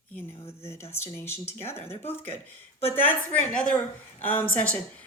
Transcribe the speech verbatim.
you know, the destination together. They're both good, but that's for another um, session.